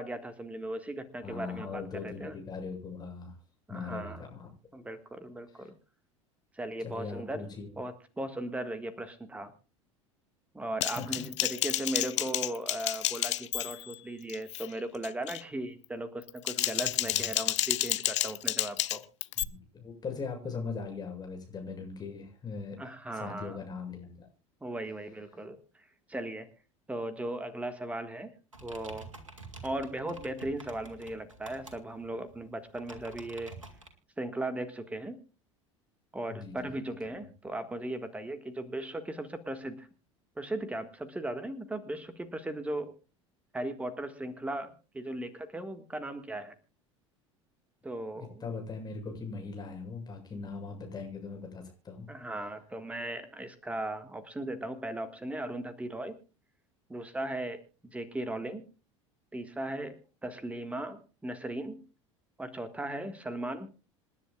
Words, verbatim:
गया था असेंबली में, उसी घटना के बारे में आप हाँ, बात कर रहे थे ना? अधिकारियों को हाँ मारा गया वहाँ पे। हाँ, बिल्कुल बिल्कुल। चलिए, बहुत चलिए आप सुंदर, पूछिए। बहुत बहुत सुंदर ये प्रश्न था। और आपने जिस तरीके से मेरे को अ, बोला कि एक बार और सोच लीजिए, तो मेरे को लगा ना कि चलो कुछ ना कुछ गलत मैं कह रहा हूँ, इसलिए चेंज करता हूँ अपने जवाब को। ऊपर से आपको समझ आ गया होगा वैसे जब मैंने उनके अ, साथियों का हाँ, नाम लिया था। वही वही बिल्कुल। चलिए, तो जो अगला सवाल है वो और बहुत बेहतरीन सवाल मुझे ये लगता है, सब हम लोग अपने बचपन में सभी ये श्रृंखला देख चुके हैं और जी पढ़ जी भी चुके हैं। तो आप मुझे ये बताइए कि जो विश्व की सबसे प्रसिद्ध, प्रसिद्ध क्या, सबसे ज्यादा नहीं, मतलब विश्व की प्रसिद्ध जो हैरी पॉटर श्रृंखला के जो लेखक है वो का नाम क्या है? तो इतना बताएं मेरे को कि महिला है वो, बाकी नाम आप बताएंगे तो मैं बता सकता हूँ। हाँ, तो मैं इसका ऑप्शन देता हूँ। पहला ऑप्शन है अरुंधति रॉय, दूसरा है जेके रॉलिंग, तीसरा है तस्लीमा नसरीन और चौथा है सलमान